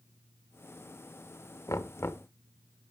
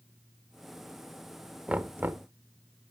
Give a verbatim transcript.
(no speech)